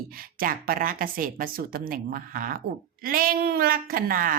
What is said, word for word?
จากปราเกษตรมาสู่ตำแหน่งมหาอุดเล็งลัคนา